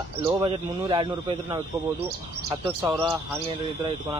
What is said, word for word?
Low budget ಮುನ್ನೂರು ಎರಡು ನೂರು ರೂಪಾಯಿ ಇದ್ರೆ ನಾವು ಇಟ್ಕೋಬಹುದು. ಹತ್ತತ್ತು ಸಾವಿರ ಹಂಗೇನಾದ್ರು ಇದ್ರೆ ಇಟ್ಕೊಳ